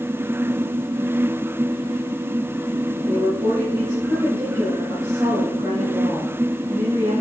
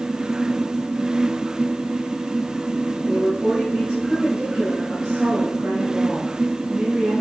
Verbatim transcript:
The reporting means perpendicular of solid running down. Near the